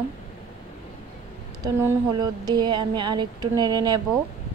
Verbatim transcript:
তো নুন হলুদ দিয়ে আমি আর একটু নেড়ে নেব।